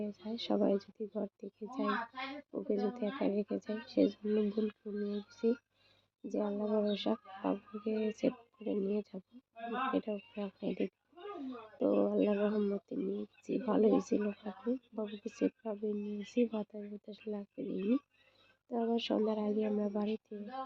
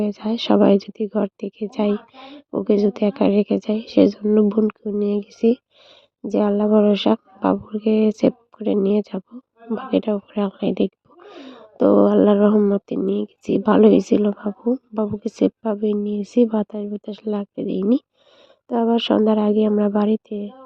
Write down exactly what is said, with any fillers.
হয়ে যায়, সবাই যদি ঘর থেকে যাই, ওকে যদি একা রেখে যাই, সেজন্য বোনকেও নিয়ে গেছি যে আল্লাহ ভরসা বাবুকে সেভ করে নিয়ে যাব, বাকিটা উপরে আল্লাহ দেখব। তো আল্লাহর রহমতে নিয়ে গেছি, ভালো হয়েছিল বাবু, বাবুকে সেফভাবে নিয়েছি, বাতাস বাতাস লাগতে দিইনি। তো আবার সন্ধ্যার আগে আমরা বাড়িতে